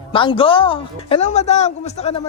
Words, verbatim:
Mango! Hello, madam! Kumusta ka naman?